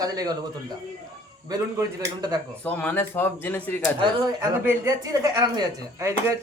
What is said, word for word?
কাজে লেগে গেল বোতলটা বেলুন করেছি বেলুনটা দেখো সব মানে সব জিনিসেরই কাজ আমি বেল দিচ্ছি দেখো আরাম হয়ে যাচ্ছে এইদিকে